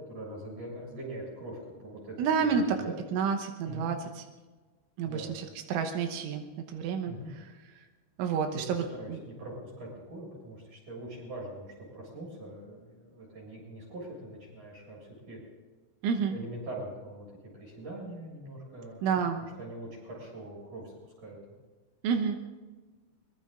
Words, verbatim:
которая разгоня- разгоняет кровь, как бы вот это Да, минут время, так на да? пятнадцать, на Мгм. двадцать. Обычно Да. все-таки стараюсь найти это время. Мгм. Вот, и Я тоже чтобы... стараюсь не пропускать такое, потому что считаю очень важным, чтобы проснуться. э, Это не, не с кофе ты начинаешь, а все-таки Мгм. элементарно там вот эти приседания немножко, потому Да. что они очень хорошо кровь запускают. Мгм.